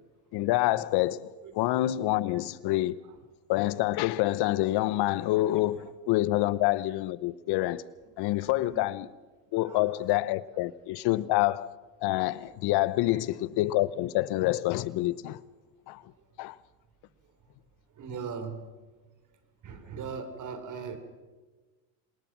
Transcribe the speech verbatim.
in that aspect, once one is free, for instance, take for instance a young man who, who, who is no longer living with his parents. I mean, before you can go up to that extent, you should have uh, the ability to take up some certain responsibility. Yeah, the I, I